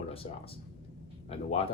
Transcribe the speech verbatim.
Buenos Aires and what